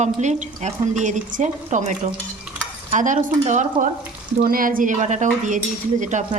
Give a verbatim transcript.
Complete. এখন দিয়ে দিচ্ছে টমেটো। আদা রসুন দেওয়ার পর ধনে আর জিরে বাটাটাও দিয়ে দিয়েছিল, যেটা আপনার